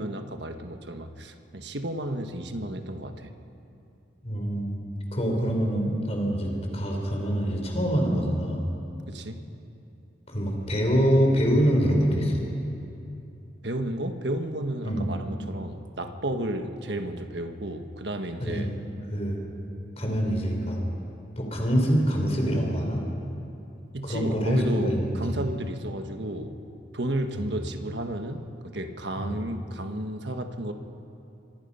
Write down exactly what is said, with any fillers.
아까 말했던 것처럼 막 한 십오만 원에서 이십만 원 했던 것 같아. 음, 그거 그러면은 나는 이제 가 가면은 이제 처음 하는 거잖아. 그치? 그럼 막 배우 배우는 그런 것도 있어. 배우는 거? 배우는 거는 아까 음. 말한 것처럼 낙법을 제일 먼저 배우고 그 다음에 이제 아니 그 가면 이제 그러니까 또 강습 강습이라고 하나? 그런 있지. 걸 할 수가 거기도 있는데. 강사분들이 있어가지고 돈을 좀 더 지불하면은 그렇게 강 강사 같은 거